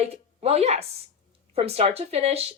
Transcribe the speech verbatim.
Like, well, yes, from start to finish,